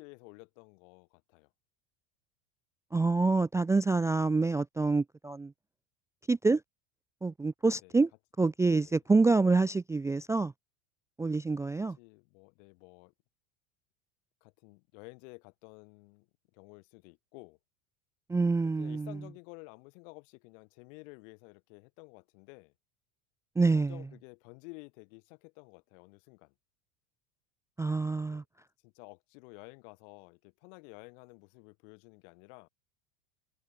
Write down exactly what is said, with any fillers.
에서 올렸던 것 같아요. 어 다른 사람의 어떤 그런 피드 혹은 네. 포스팅 같이 거기에 이제 공감을 하시기 위해서 올리신 거예요? 같이 뭐 네 뭐 같은 여행지에 갔던 경우일 수도 있고 네 그냥 음. 일상적인 거를 아무 생각 없이 그냥 재미를 위해서 이렇게 했던 것 같은데 점점 네. 그게 변질이 되기 시작했던 것 같아요 어느 순간. 이게 아. 진짜 억지로 여행 가서 이렇게 편하게 여행하는 모습을 보여주는 게 아니라